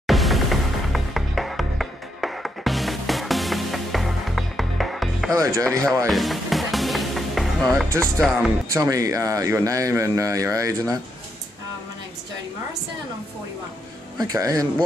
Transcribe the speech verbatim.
Hello, Jodie. How are you? All right. Just um, tell me uh, your name and uh, your age and that. Uh, my name's Jodie Morrison, and I'm forty-one. Okay. And what